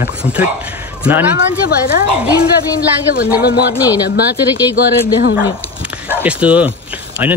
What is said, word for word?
मान्छे भएर दिन र दिन लाग्यो भन्ने म मर्ने होइन, बाँचेर केही गरेर देखाउने यस्तो हो हैन।